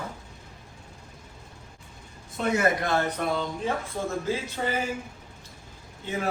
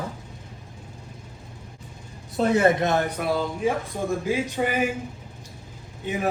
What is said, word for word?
So yeah, guys. Um. Yep. So the B train, you know.